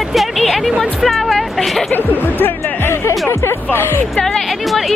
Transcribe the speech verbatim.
Don't eat anyone's flour. Don't let anyone, don't let anyone eat